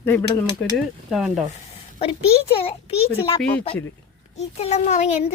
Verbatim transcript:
ഇവിടെ നമുക്കൊരു ഇതാണ്ടോ ഒരു പീച്ചില് പീച്ചില്